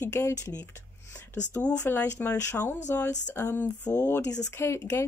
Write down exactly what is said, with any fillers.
die Geld liegt. Dass du vielleicht mal schauen sollst, ähm, wo dieses Geld